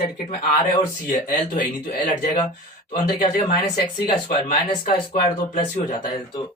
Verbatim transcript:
bracket में are है और सी है, एल तो है ही नहीं, तो एल हट जाएगा, तो अंदर क्या आ जाएगा माइनस एक्स सी का स्क्वायर, माइनस का स्क्वायर तो प्लस ही हो जाता है, तो